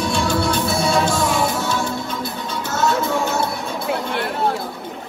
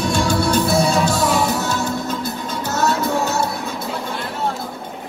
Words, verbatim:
(no speech)